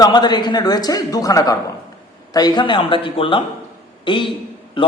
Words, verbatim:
আমাদের এখানে রয়েছে দুখানা কার্বন, তাই এখানে আমরা কি করলাম, এই